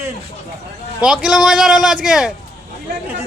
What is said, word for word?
ক কিলো ময়দার হলো আজকে?